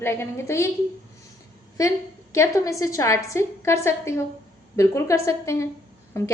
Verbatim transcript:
Apply करेंगे तो ये की। फिर क्या तुम इसे चार्ट से कर सकते हो? बिल्कुल कर सकते हैं।